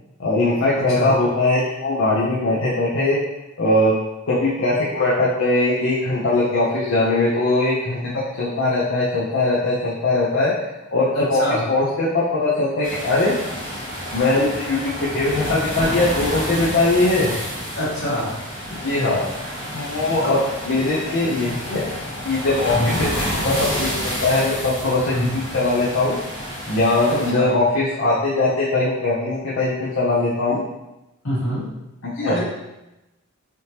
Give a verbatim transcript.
अ, in fact ऐसा अच्छा। होता है कि वो गाड़ी में बैठे-बैठे अ, कभी ट्रैफिक में अटक गए, एक घंटा लग गया ऑफ़िस जाने में, तो वो एक घंटे तक चलता रहता है, चलता रहता है, चलता रहता है और जब अच्छा। ऑफ़िस पहुँचते हैं तब पता चलता है कि अरे! मैंने तो यूट्यूब पे डेढ़ घंटा बिता दिया, दो घंटे बिता लिए हैं। अच्छा। जी हाँ, वो अब मेरे लिए यही है कि जब ऑफ़िस से फ्री होता है तो तब थोड़ा-सा यूट्यूब चला लेता हूँ या अच्छा। इधर ऑफ़िस आते-जाते टाइम ट्रैवलिंग के टाइम पे चला लेता हूँ। हुँ, हुँ। जी हाँ।